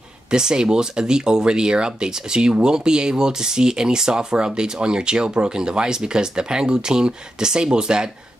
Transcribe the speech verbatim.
disables the over-the-air updates. So you won't be able to see any software updates on your jailbroken device because the Pangu team disables that